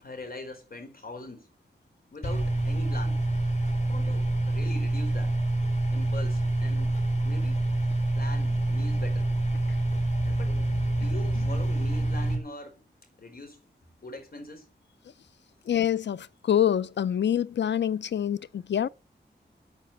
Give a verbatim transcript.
I realize I spent thousands without any plan. I want to really reduce that impulse and maybe plan meals better. But do you follow meal planning or reduce food expenses? Yes, of course. A meal planning changed